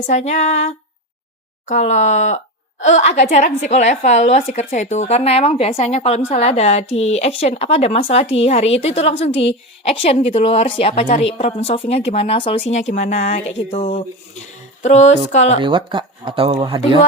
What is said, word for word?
Biasanya kalau uh, agak jarang sih kalau evaluasi kerja itu, karena emang biasanya kalau misalnya ada di action apa ada masalah di hari itu itu langsung di action gitu loh, harus siapa hmm. cari problem solvingnya gimana, solusinya gimana kayak gitu. Terus untuk kalau reward Kak atau hadiah?